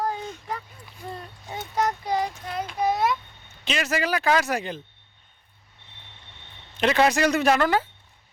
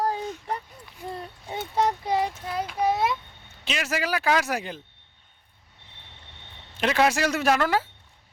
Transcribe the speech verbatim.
Care cycle না কার cycle? এটা কার cycle তুমি জানো না?